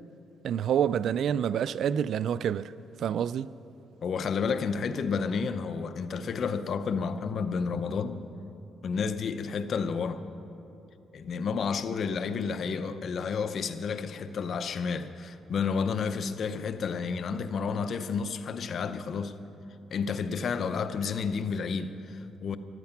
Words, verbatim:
ان هو بدنيا ما بقاش قادر لان هو كبر، فاهم قصدي؟ هو خلي بالك انت حته بدنيا، هو انت الفكره في التعاقد مع محمد بن رمضان والناس دي الحته اللي ورا، ان امام عاشور اللعيب اللي هي اللي هيقف يسد لك الحته اللي على الشمال، بن رمضان هيقف يسد لك الحته اللي على اليمين، عندك مروان عطيه في النص محدش هيعدي خلاص. انت في الدفاع لو لعبت بزين الدين بالعيد